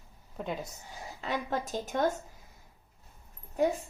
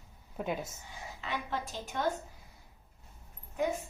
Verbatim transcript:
potatoes and potatoes. This